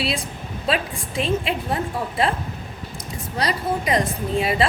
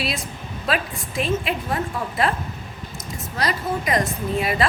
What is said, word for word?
but staying at one of the smart hotels near the